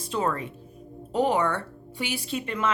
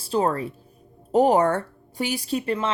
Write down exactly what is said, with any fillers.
story. Or please keep in mind